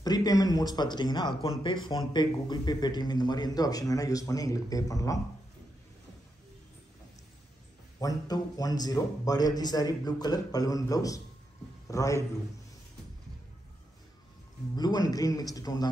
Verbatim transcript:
Prepayment modes பார்த்துட்டிங்கன்னா account பே, PhonePe, Google Pay, Paytm இந்த மாதிரி எந்த ஆப்ஷன் வேணால் யூஸ் பண்ணி எங்களுக்கு பே பண்ணலாம். One two one zero body of the sari blue colour, பல்லுவன் blouse Royal blue, blue and green mixed tone தான்.